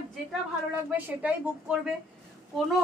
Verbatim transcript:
যেটা ভালো লাগবে সেটাই বুক করবে, কোনো